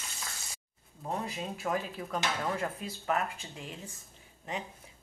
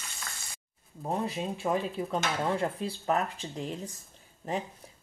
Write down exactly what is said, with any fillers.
Bom, gente, olha aqui o camarão, já fiz parte deles, né?